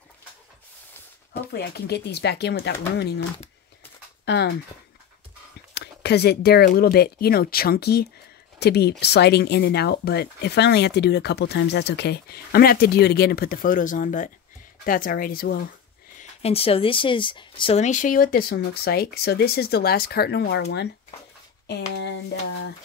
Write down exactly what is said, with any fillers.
Hopefully I can get these back in without ruining them. Um, because it they're a little bit, you know, chunky to be sliding in and out. But if I only have to do it a couple times, that's okay. I'm going to have to do it again and put the photos on, but that's all right as well. And so this is, so let me show you what this one looks like. So this is the last Carte Noire one. And, uh...